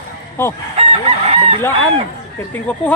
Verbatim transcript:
Oh, bandilaan. Perting gwapo ha.